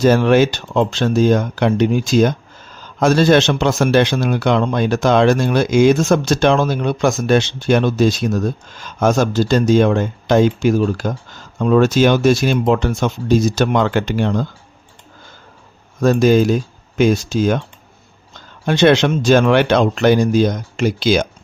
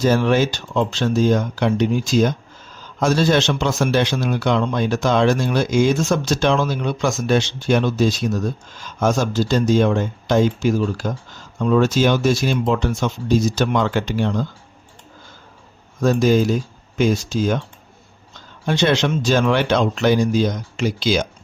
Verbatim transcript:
Generate option എന്ത് ചെയ്യുക, continue ചെയ്യുക. അതിനുശേഷം പ്രസൻറ്റേഷൻ നിങ്ങൾ കാണും. അതിൻ്റെ താഴെ നിങ്ങൾ ഏത് സബ്ജക്റ്റാണോ നിങ്ങൾ പ്രസൻറ്റേഷൻ ചെയ്യാൻ ഉദ്ദേശിക്കുന്നത് ആ സബ്ജക്റ്റ് എന്ത് ചെയ്യുക, അവിടെ ടൈപ്പ് ചെയ്ത് കൊടുക്കുക. നമ്മളിവിടെ ചെയ്യാൻ ഉദ്ദേശിക്കുന്ന ഇമ്പോർട്ടൻസ് ഓഫ് ഡിജിറ്റൽ മാർക്കറ്റിംഗ് ആണ്. അതെന്ത് ചെയ്യുക, അതിൽ പേസ്റ്റ് ചെയ്യുക. അതിനുശേഷം ജനറേറ്റ് ഔട്ട്ലൈൻ എന്ത് ചെയ്യുക, ക്ലിക്ക് ചെയ്യുക.